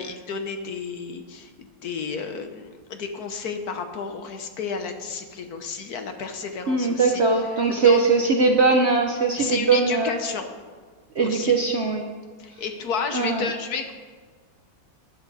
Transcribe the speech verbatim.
il donnait des des, heu, des conseils par rapport au respect, à la discipline aussi, à la persévérance Mmh, aussi. d'accord, donc c'est Donc c'est aussi des bonnes, heu, c'est aussi c'est des une bonnes, heu, éducation aussi. éducations, oui. Et toi, je vais te Heu je vais